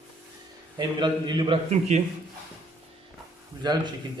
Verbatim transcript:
Hem biraz irili bıraktım ki güzel bir şekilde